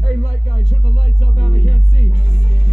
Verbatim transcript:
Hey, light guy, turn the lights up, man. I can't see.